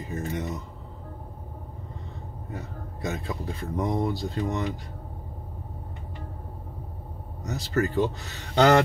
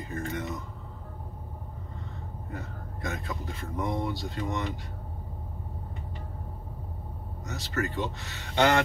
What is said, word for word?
here now. Yeah, got a couple different modes if you want. That's pretty cool. Uh,